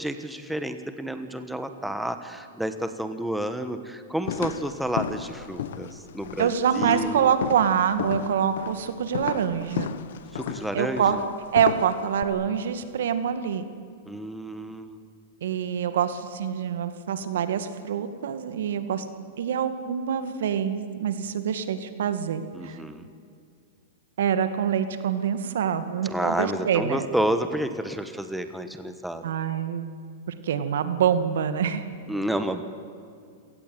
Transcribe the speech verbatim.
jeitos diferentes dependendo de onde ela tá, da estação do ano. Como são as suas saladas de frutas no Eu jamais Brasil? coloco água, eu coloco suco de laranja. Suco de Eu laranja? corto é, eu corto a laranja e espremo ali. Hum. E eu gosto assim de eu faço várias frutas e eu gosto e alguma vez, mas isso eu deixei de fazer, Uhum. era com leite condensado, eu Ai, mas é tão deixei, né. gostoso. Por que que você deixou de fazer com leite condensado? Ai, porque é uma bomba, né. Hum, é uma